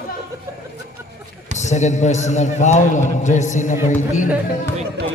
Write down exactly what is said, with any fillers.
Second personal foul on jersey number eighteen.